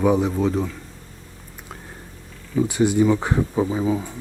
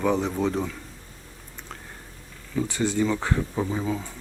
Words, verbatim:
Вали воду. Ну, це знімок, по-моєму,